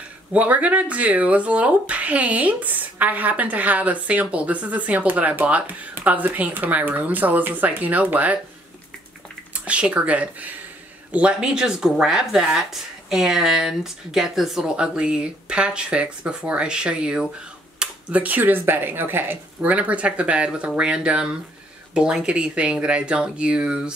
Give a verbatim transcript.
What we're gonna do is a little paint. I happen to have a sample. This is a sample that I bought of the paint for my room. So I was just like, you know what? Shaker good. Let me just grab that and get this little ugly patch fixed before I show you the cutest bedding. Okay, we're gonna protect the bed with a random blankety thing that I don't use